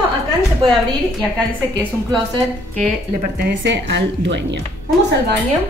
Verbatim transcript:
Acá se puede abrir y acá dice que es un closet que le pertenece al dueño. Vamos al baño.